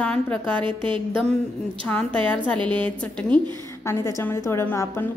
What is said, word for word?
छान प्रकारे ते एकदम छान तयार झालेली आहे चटणी आणि त्याच्यामध्ये थोडं आपण